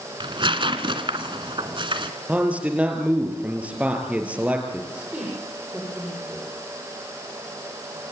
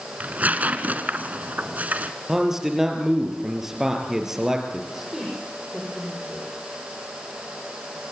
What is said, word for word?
Hans did not move from the spot he had selected.